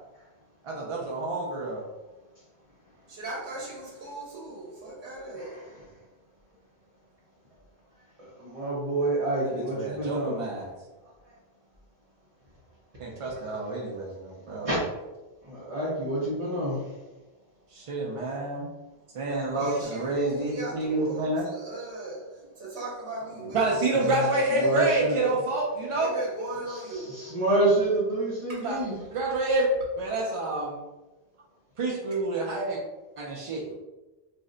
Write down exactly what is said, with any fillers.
I thought that was a homegirl. Shit, I thought she was cool too. Fuck out of here. My boy, I think it's been Joker Mines. Can't trust that already, bro. Ike, what you been on? Shit, man. Staying low and raised these niggas, man. To talk about me. Trying to see them graduate eighth grade, kiddo, folk, you know? Smart shit to three sixty. Graduate, man, that's um preschool and high and shit.